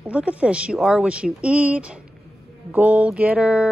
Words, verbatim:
Look at this. You are what you eat. Goal getter.